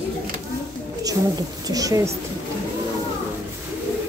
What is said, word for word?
Почему до путешествий?